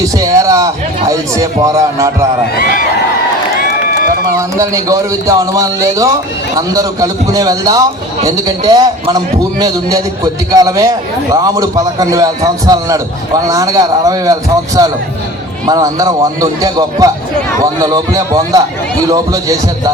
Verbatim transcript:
ఏరా ఐదు సే పోరా నాటరారా. మనం అందరినీ గౌరవిద్దాం, అనుమానం లేదు. అందరూ కలుపుకునే వెళ్దాం. ఎందుకంటే మనం భూమి మీద ఉండేది కొద్ది కాలమే. రాముడు పదకొండు వేల సంవత్సరాలు ఉన్నాడు, వాళ్ళ నాన్నగారు అరవై వేల సంవత్సరాలు. మనం అందరం వంద ఉంటే గొప్ప, వంద లోపలే బొంద, ఈ లోపల చేసేద్దాం.